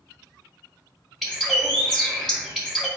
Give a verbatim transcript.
(no speech)